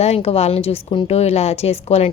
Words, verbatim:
ఇంకా వాళ్ళని చూసుకుంటూ ఇలా చేసుకోవాలంటే